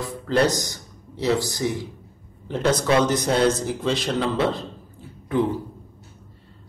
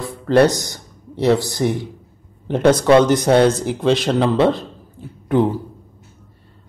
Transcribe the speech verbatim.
plus F C. Let us call this as equation number two.